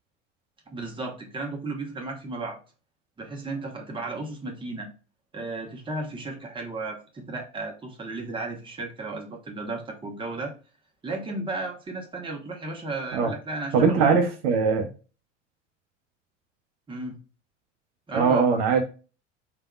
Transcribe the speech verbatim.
بالضبط، الكلام ده كله بيفرق معاك فيما بعد، بحيث إن أنت خ تبقى على أُسس متينة، آآ تشتغل في شركة حلوة، تترقّى، توصل لlevel عالي في الشركة لو أثبتت جدارتك والجو ده، لكن بقى في ناس تانية بتروح يا باشا يقول آه. لك لأ أنا طَب هاشتغل أنت remote. عارف آه، إمم. آه، آه. آه، أنا عارف.